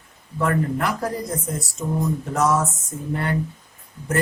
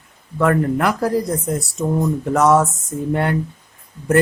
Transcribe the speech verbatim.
burn ना करे, जैसे स्टोन, ग्लास, सीमेंट,